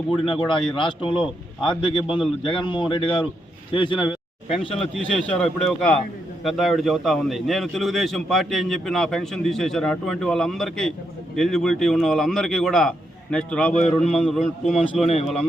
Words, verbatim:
కూడినా కూడా ఈ రాష్ట్రంలో ఆర్థిక ఇబ్బందులు జగన్మోహన్ రెడ్డి గారు చేసిన పెన్షన్లు తీసేశారో ఇప్పుడే ఒక పెద్ద ఆవిడ చెబుతా ఉంది. నేను తెలుగుదేశం పార్టీ అని చెప్పి నా పెన్షన్ తీసేశారు. అటువంటి వాళ్ళందరికీ ఎలిజిబిలిటీ ఉన్న వాళ్ళందరికీ కూడా నెక్స్ట్ రాబోయే రెండు మంత్ టూ మంత్స్లోనే వాళ్ళందరూ